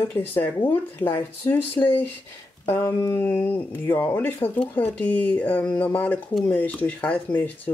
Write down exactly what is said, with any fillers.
Wirklich sehr gut, leicht süßlich. Ähm, ja, und ich versuche die ähm, normale Kuhmilch durch Reismilch zu